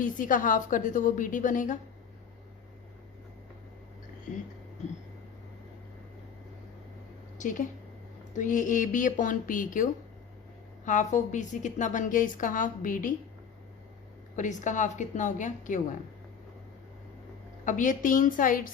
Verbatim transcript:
BC का half कर दे तो वो बीडी बनेगा। ठीक है, तो ये A B upon P Q, half of B C कितना बन गया, इसका हाफ बी डी और इसका हाफ कितना हो गया, क्यू एम। अब ये तीन साइड्स